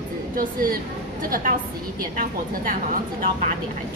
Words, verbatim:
就是这个到十一点，但火车站好像直到八点还。